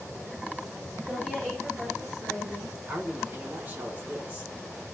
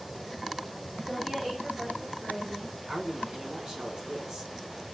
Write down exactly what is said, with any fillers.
Sylvia ate her breakfast gravy. Argument in a nutshell is this.